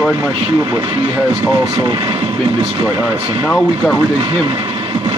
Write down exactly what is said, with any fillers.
destroyed my shield, but he has also been destroyed. Alright, so now we got rid of him.